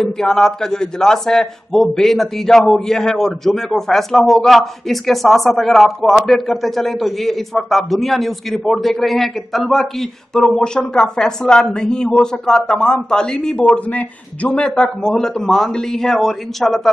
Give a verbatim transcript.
इम्तिहानात का जो इजलास है वो बेनतीजा हो गया है और जुमे को फैसला होगा। इसके साथ साथ अगर आपको अपडेट करते चलें तो ये इस वक्त आप दुनिया न्यूज की रिपोर्ट देख रहे हैं कि तलबा की प्रमोशन का फैसला नहीं हो सका। तमाम तालीमी बोर्ड्स ने जुमे तक मोहलत मांग ली है और इंशाअल्लाह